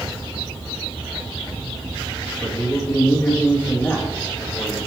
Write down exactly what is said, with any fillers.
Jadi ini ini ini